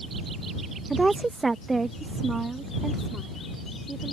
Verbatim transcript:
And as he sat there, he smiled and smiled.